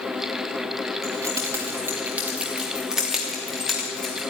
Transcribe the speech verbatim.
(no speech)